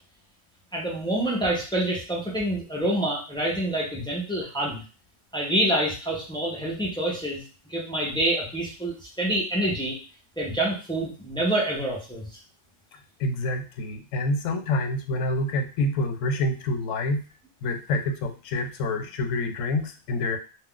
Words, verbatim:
And the moment I smelled its comforting aroma rising like a gentle hug, I realized how small healthy choices give my day a peaceful, steady energy that junk food never ever offers. Exactly. And sometimes when I look at people rushing through life with packets of chips or sugary drinks in their